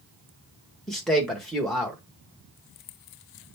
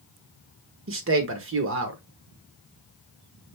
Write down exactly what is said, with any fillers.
He stayed but a few hours.